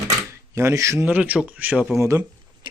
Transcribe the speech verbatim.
Yani şunları çok şey yapamadım.